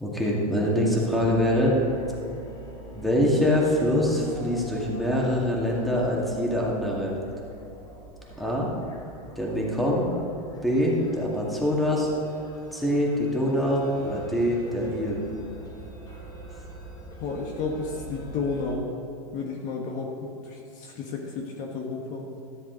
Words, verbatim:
Okay, meine nächste Frage wäre, welcher Fluss fließt durch mehrere Länder als jeder andere? A. Der Mekong, B. der Amazonas, C. die Donau oder D. der Nil? Oh, ich glaube, es ist die Donau, würde ich mal behaupten. Das fließt ja gefühlt durch ganz Europa.